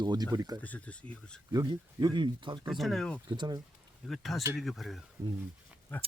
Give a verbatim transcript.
어디 버릴까요? 됐어 됐어 이거 여기? 여기 다 괜찮아요. 괜찮아요. 이거 다 세리게 버려요. 음.